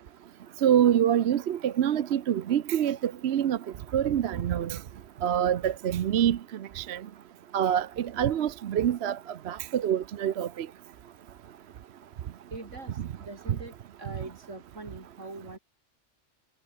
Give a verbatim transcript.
So you are using technology to recreate the feeling of exploring the unknown. Uh, that's a neat connection. Uh, it almost brings up uh, back to the original topic. It does, doesn't it? Uh, it's uh, funny how one